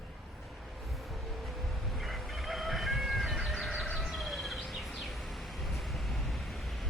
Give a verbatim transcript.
(no speech)